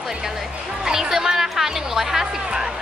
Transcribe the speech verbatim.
เปิดกันเลยอันนี้ซื้อมาราคาหนึ่งร้อยห้าสิบบาท